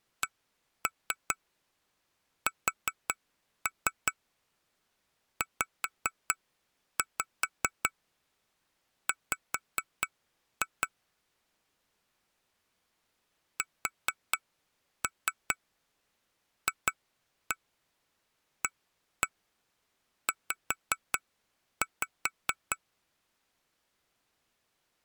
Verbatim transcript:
(no speech)